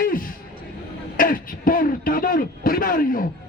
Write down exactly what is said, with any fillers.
exportador primario